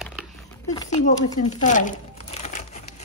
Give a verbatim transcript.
Let's see what was inside.